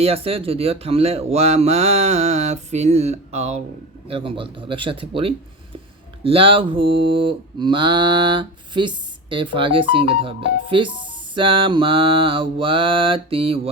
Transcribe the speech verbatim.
এই আছে যদিও থামলে ওয়া মা ফিল আরদ এরকম বলতে হবে। একসাথে পড়ি লাহু মা ফিস এফ আগে সিং দিতে হবে ফিস সামাওয়াতি